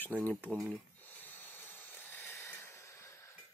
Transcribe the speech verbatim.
Не помню.